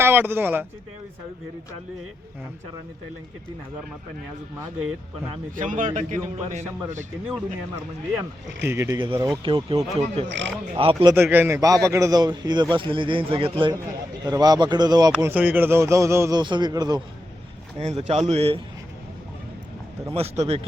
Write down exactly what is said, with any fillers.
काय वाटतं तुम्हाला? तेवीसावी फेरी चालू आहे. आमच्या राणीताई लंके तीन हजार मतांनी अजून मागे आहेत, पण आम्ही शंभर टक्के शंभर टक्के निवडून येणार म्हणजे येणार. ठीक आहे ठीक आहे जरा ओके ओके ओके ओके. आपलं तर काही नाही, बाबाकडे जाऊ. इथं बसलेले ज्यांचं घेतलंय तर बाबाकडे जाऊ, आपण सगळीकडे जाऊ जाऊ जाऊ जाऊ सगळीकडे जाऊ. यांचं चालू आहे तर मस्तपैकी